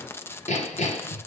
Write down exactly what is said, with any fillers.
(no speech)